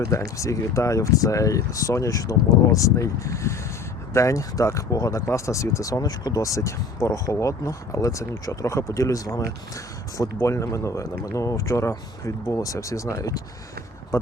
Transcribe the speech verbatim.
День. Всіх вітаю в цей сонячно-морозний день. Так, погода класна, світить сонечко, досить прохолодно, але це нічого. Трохи поділюсь з вами футбольними новинами. Ну, вчора відбулося, всі знають,